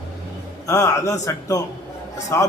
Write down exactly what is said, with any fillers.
ஆ அதான் சட்டம்.